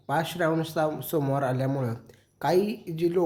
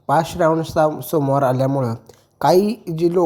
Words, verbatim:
पाच श्रावण सोमवार आल्यामुळं काही जी लोक